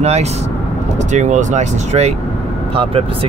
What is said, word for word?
Nice, steering wheel is nice and straight. Pop it up to six.